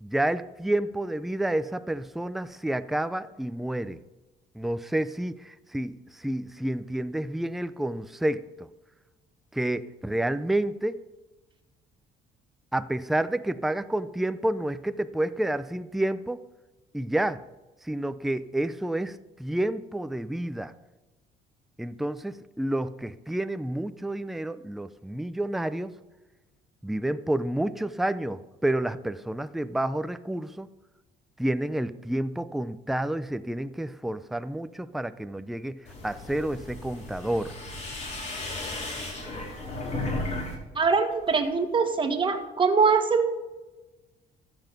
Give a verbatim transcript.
ya el tiempo de vida de esa persona se acaba y muere. No sé si, si, si, si entiendes bien el concepto, que realmente, a pesar de que pagas con tiempo, no es que te puedes quedar sin tiempo y ya, sino que eso es tiempo de vida. Entonces, los que tienen mucho dinero, los millonarios, viven por muchos años, pero las personas de bajos recursos tienen el tiempo contado y se tienen que esforzar mucho para que no llegue a cero ese contador. Ahora mi pregunta sería, ¿cómo hacen